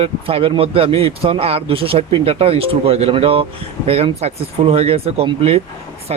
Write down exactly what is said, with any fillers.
ফাইভের মধ্যে আমি ইপসন আর দুশো ষাট প্রিন্টারটা ইনস্টল করে দিলাম। এটা এখানে সাকসেসফুল হয়ে গেছে, কমপ্লিট।